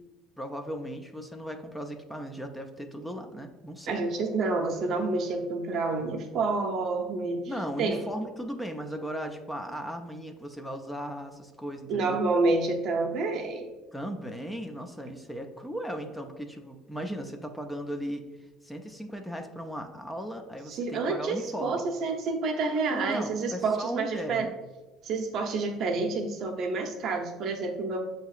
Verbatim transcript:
provavelmente você não vai comprar os equipamentos, já deve ter tudo lá, né? Não A sei. gente, não, você normalmente tem que comprar um uniforme. Não, Tem, uniforme tudo bem, mas agora, tipo, a, a arminha que você vai usar, essas coisas, entendeu? normalmente também. Também, nossa, isso aí é cruel, então, porque, tipo, imagina, você tá pagando ali cento e cinquenta reais para uma aula, aí você Se tem que pagar o antes uniforme. fosse cento e cinquenta reais, Não, esses é esportes só uma mais ideia. diferentes, esses esportes diferentes, eles são bem mais caros. Por exemplo, o meu